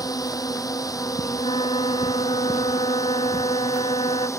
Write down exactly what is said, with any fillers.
(no speech)